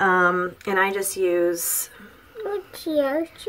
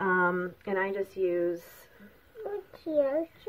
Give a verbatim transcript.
Um, and I just use